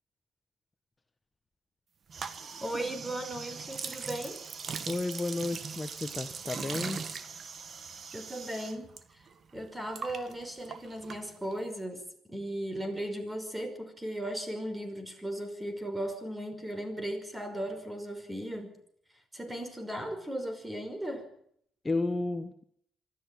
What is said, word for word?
Oi, boa noite, tudo bem? Oi, boa noite, como é que você tá? Você tá bem? Eu tô bem. Eu tava mexendo aqui nas minhas coisas e lembrei de você porque eu achei um livro de filosofia que eu gosto muito e eu lembrei que você adora filosofia. Você tem estudado filosofia ainda? Eu